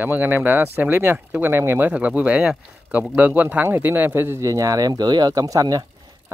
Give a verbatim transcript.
Cảm ơn anh em đã xem clip nha. Chúc anh em ngày mới thật là vui vẻ nha. Còn một đơn của anh Thắng thì tí nữa em phải về nhà để em gửi ở Cẩm Xanh nha.